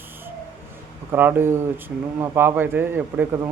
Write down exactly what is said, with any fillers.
ఒక రాడ్ వచ్చిండు. మా పాప అయితే ఎప్పుడు ఎక్కుదాం